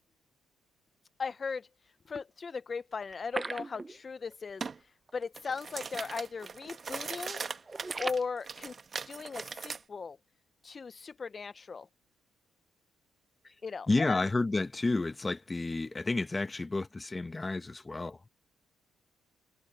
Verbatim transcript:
I heard fr through the grapevine, and I don't know how true this is, but it sounds like they're either rebooting or doing a sequel to Supernatural. You know? Yeah, I heard that too. It's like the I think it's actually both the same guys as well.